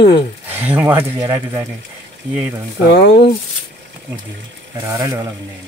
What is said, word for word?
मात बेरा ते जाने ये तो ओ मुझे रारा वाला बने